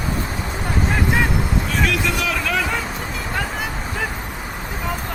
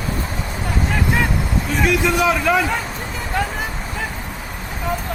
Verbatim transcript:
Düzgün kızlar lan.